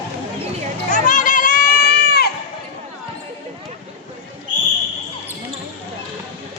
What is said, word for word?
Come on, Ellen!